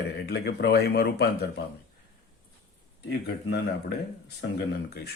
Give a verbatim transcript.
એટલે કે પ્રવાહીમાં રૂપાંતર પામે. એ ઘટનાને આપણે સંઘનન કહીશું.